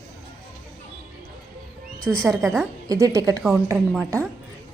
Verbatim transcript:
చూసారు కదా, ఇది టికెట్ కౌంటర్ అనమాట.